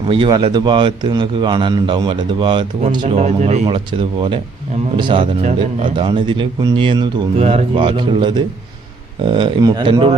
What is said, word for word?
അപ്പോൾ ഈ വലതുഭാഗത്ത് നിങ്ങൾക്ക് കാണാനുണ്ടാവും, വലതുഭാഗത്ത് കുറച്ച് രോമങ്ങൾ മുളച്ചതുപോലെ ഒരു സാധനമുണ്ട്. അതാണ് ഇതിൽ കുഞ്ഞി എന്ന് തോന്നുന്നു. ബാക്കിയുള്ളത് ഈ മുട്ടൻ്റെ